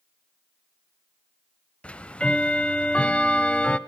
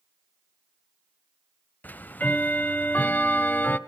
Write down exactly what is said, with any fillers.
(no speech)